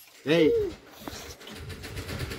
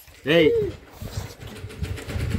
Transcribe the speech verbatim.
Hey.